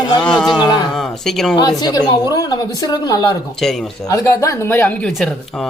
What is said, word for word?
சீக்கிரமா சீக்கிரமா ஊறும், நம்ம விசிறதுக்கும் நல்லா இருக்கும். சரிங்க சார். அதுக்காக தான் இந்த மாதிரி அமுக்கி வச்சிடுறது.